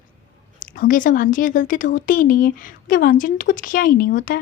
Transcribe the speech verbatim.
क्योंकि सब वांगजी की गलती तो होती ही नहीं है, क्योंकि वांगजी ने तो कुछ किया ही नहीं होता है।